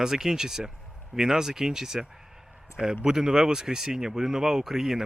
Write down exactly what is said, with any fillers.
Закінчиться, війна закінчиться, буде нове Воскресіння, буде нова Україна.